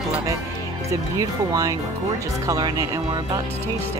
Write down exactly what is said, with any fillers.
Love it. It's a beautiful wine, gorgeous color in it, and we're about to taste it.